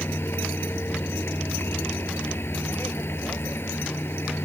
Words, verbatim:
(no speech)